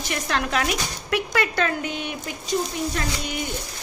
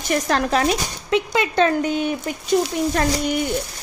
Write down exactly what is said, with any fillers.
చేస్తాను, కానీ పిక్ పెట్టండి, పిక్ చూపించండి.